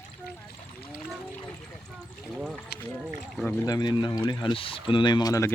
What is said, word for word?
Grabe dami din nahuli. Halos puno na yung mga lalagyan.